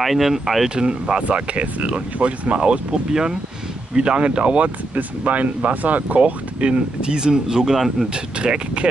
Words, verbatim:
einen alten Wasserkessel und ich wollte jetzt mal ausprobieren, wie lange dauert es, bis mein Wasser kocht in diesem sogenannten Treckkessel.